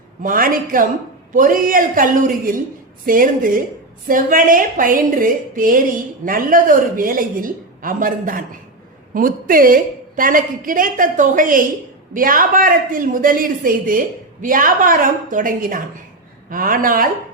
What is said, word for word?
மாணிக்கம் பொறியியல் கல்லூரியில் சேர்ந்து செவ்வனே பயின்று தேறி நல்லதொரு வேலையில் அமர்ந்தான். முத்து தனக்கு கிடைத்த தொகையை வியாபாரத்தில் முதலீடு செய்து வியாபாரம் தொடங்கினான். ஆனால்